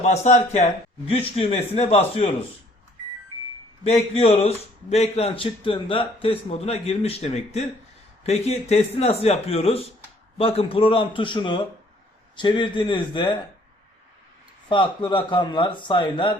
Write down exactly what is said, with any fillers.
basarken güç düğmesine basıyoruz. Bekliyoruz. Bu ekran çıktığında test moduna girmiş demektir. Peki testi nasıl yapıyoruz? Bakın program tuşunu çevirdiğinizde farklı rakamlar, sayılar